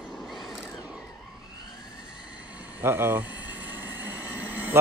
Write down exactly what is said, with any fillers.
Uh-oh.